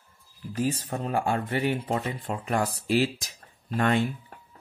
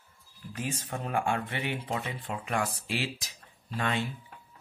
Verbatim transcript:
These formula are very important for class eight, nine,